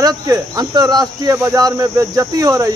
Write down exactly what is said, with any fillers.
भारत के अंतर्राष्ट्रीय बाजार में बेइज्जती हो रही